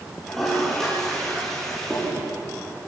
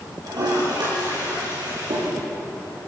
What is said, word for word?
(no speech)